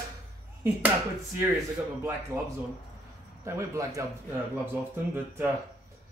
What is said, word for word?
Yeah, it's serious. I got my black gloves on. Don't wear black gloves, uh, gloves often, but uh,